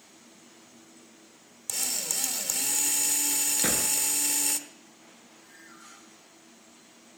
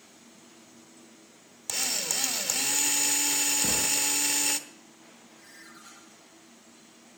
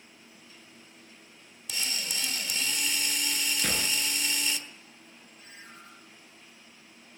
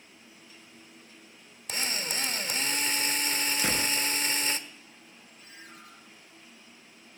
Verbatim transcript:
(no speech)